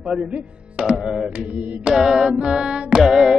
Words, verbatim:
పాడండి. సరి గ మ గ